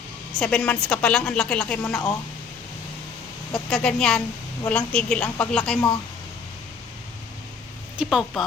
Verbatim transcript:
seven months ka pa lang, ang laki-laki mo na, oh. Ba't ka ganyan? Walang tigil ang paglaki mo. Chipaw pa.